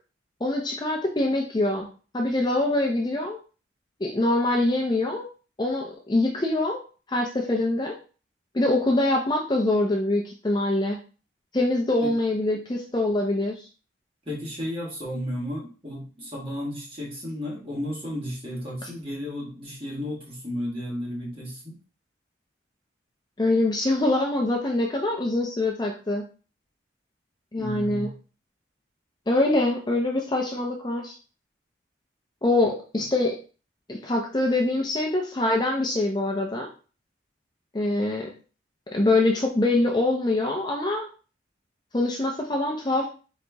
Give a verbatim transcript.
Onu çıkartıp yemek yiyor. Ha bir de lavaboya gidiyor. E, normal yemiyor. Onu yıkıyor her seferinde. Bir de okulda yapmak da zordur büyük ihtimalle. Temiz de Peki, olmayabilir, pis de olabilir. peki şey yapsa olmuyor mu? O sabahın dişi çeksinler. Ondan sonra dişleri taksın. Geri o diş yerine otursun, böyle diğerleri birleşsin. Öyle bir şey olamaz. Zaten ne kadar uzun süre taktı. Yani Hmm. öyle, öyle bir saçmalık var. O işte taktığı dediğim şey de saydam bir şey bu arada. Ee, Böyle çok belli olmuyor ama konuşması falan tuhaf